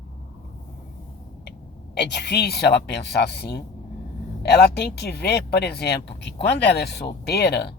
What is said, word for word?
É difícil ela pensar assim. Ela tem que ver, por exemplo, que quando ela é solteira,